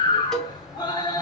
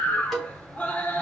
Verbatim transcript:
(no speech)